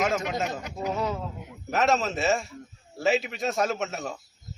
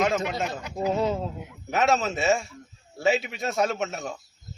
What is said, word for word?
Madam பண்ணாங்க. Madam வந்து light பிடிச்சா சால்வ் பண்ணாங்க.